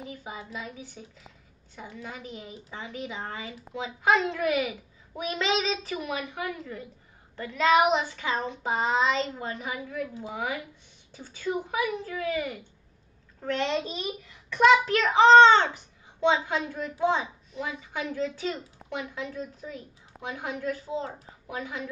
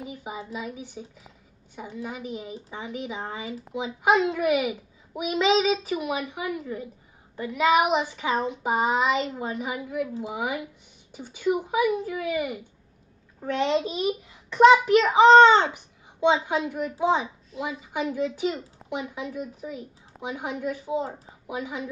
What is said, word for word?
ninety-five, ninety-six, ninety-seven, ninety-eight, ninety-nine, one hundred. We made it to one hundred. But now let's count by one hundred one to two hundred. Ready? Clap your arms. one hundred one, one hundred two, one hundred three, one hundred four, one hundred